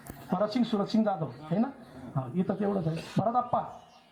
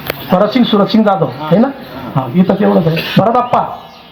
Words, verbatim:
भरत सिंग सुरत सिंग जाधव है ना, हा इथं तेवढंच आहे. भरत आप्पा